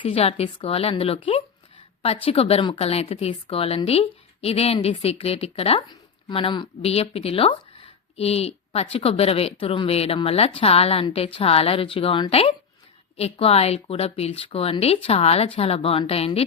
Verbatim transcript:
Mixie jar తీసుకోవాలి. అందులోకి పచ్చి కొబ్బరి ముక్కలను అయితే తీసుకోవాలండి. ఇదే అండి సీక్రెట్. ఇక్కడ మనం బియ్యం పిండిలో ఈ పచ్చి కొబ్బరి వే తురుము వేయడం వల్ల చాలా అంటే చాలా రుచిగా ఉంటాయి. ఎక్కువ ఆయిల్ కూడా పీల్చుకోవండి. చాలా చాలా బాగుంటాయండి.